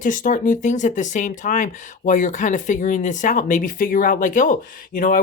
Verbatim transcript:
to start new things at the same time while you're kind of figuring this out. Maybe figure out like, oh, you know, I